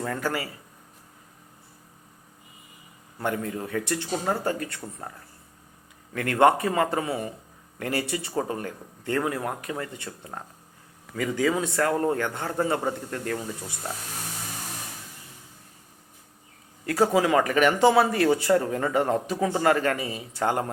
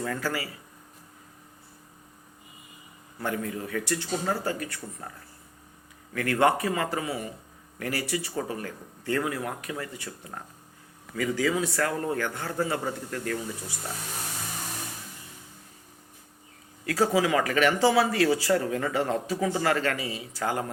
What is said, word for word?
వెంటనే మరి మీరు హెచ్చించుకుంటున్నారా, తగ్గించుకుంటున్నారా? నేను ఈ వాక్యం మాత్రము నేను హెచ్చించుకోవటం లేదు, దేవుని వాక్యం అయితే చెప్తున్నాను. మీరు దేవుని సేవలో యథార్థంగా బ్రతికితే దేవుణ్ణి చూస్తారు. ఇక కొన్ని మాటలు, ఇక్కడ ఎంతోమంది వచ్చారు వినడం, హత్తుకుంటున్నారు, కానీ చాలామంది